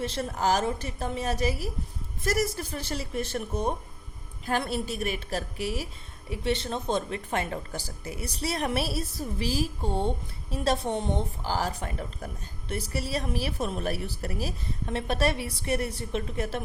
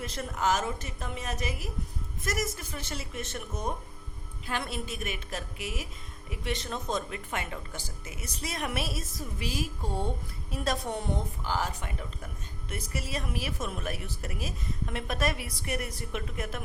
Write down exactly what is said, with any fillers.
Equation are और theta में आ जाएगी। फिर इस डिफरेंशियल इक्वेशन को हम इंटीग्रेट करके equation of orbit find out कर सकते हैं। इसलिए हमें इस v को in the form of r find out करना है। तो इसके लिए हम ये फॉर्मूला यूज़ करेंगे। हमें पता है we square is equal to क्या था,